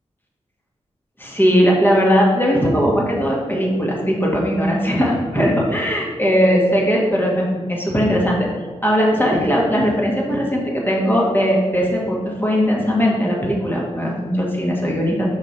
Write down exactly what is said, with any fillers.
Sí, la la verdad, lo he visto como más que todo en películas, disculpa mi ignorancia, pero, eh, sé que pero me es superinteresante. Habla ¿sabes que la la referencia más reciente que tengo de de ese deporte fue Intensamente, la película? Me gusta mucho el cine, soy guionista